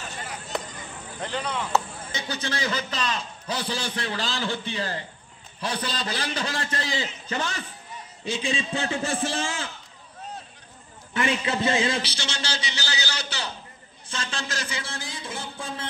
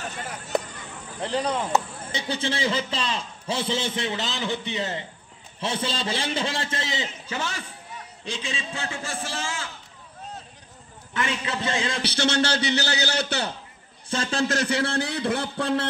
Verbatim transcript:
कुछ नहीं होता, हौसलों से उड़ान होती है, हौसला बुलंद होना चाहिए। शाबास, एकेरी पट बसला आणि कब्जा घेणं। शिष्टमंडळ दिल्लीला गेलं होतं, स्वातंत्र्य सेनानी धुळप्पांना